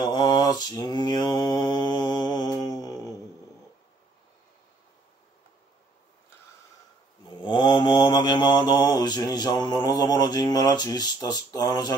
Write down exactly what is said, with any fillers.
信用どうもまけまどうしゅにしゃんろのぞぼろじんまらちしたしたのしゃ